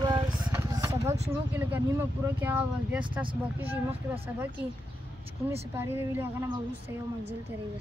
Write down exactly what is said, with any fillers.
बस सबक शुरू के लगा नीम पूरा क्या व्यस्त था सबक की मख्त सबक की कोमी सिपारी दे विले अगना मौजूद से यो मंजिल तेरे